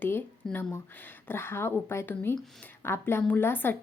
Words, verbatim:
ते नमः. तर हा उपाय तुम्ही आपल्या मुलासाठी